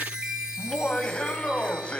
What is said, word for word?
Why, hello there.